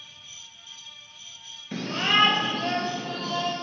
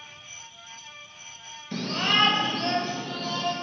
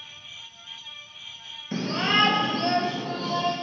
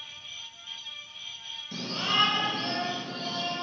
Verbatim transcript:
(no speech)